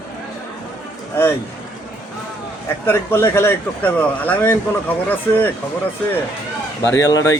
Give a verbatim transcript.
এই এক তারিখ বলে খেলে একটু খাবো আলামিন কোনো খবর আছে খবর আছে বাড়ি আল্লাহটাই